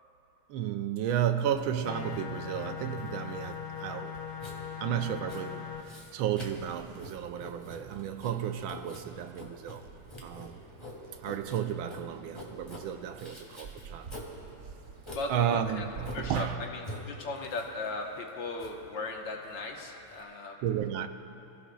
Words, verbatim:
Mm, yeah, culture shock would be Brazil. I think, I mean, I, I, I'm not sure if I really told you about Brazil or whatever, but I mean, a cultural shock was definitely Brazil. Um, I already told you about Colombia, but Brazil definitely was a cultural shock. But what kind of Um, culture shock? I mean, you told me that uh, people weren't that nice. Um, they were not.